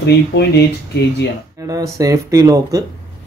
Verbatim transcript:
Three point eight K G ആണ്. Safety lock